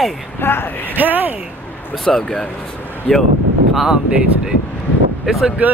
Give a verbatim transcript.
Hey, hi, hey. What's up, guys? Yo, calm day today. It's a good